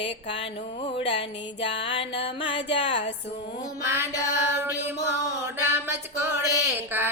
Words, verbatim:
ખાનુડાની જાનમાં જાશું માંડવડી મોઢા મચકોડે